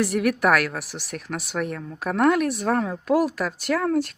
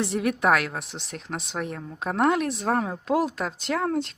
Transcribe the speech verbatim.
Друзі, вітаю вас усіх на своєму каналі. З вами полтавчаночка.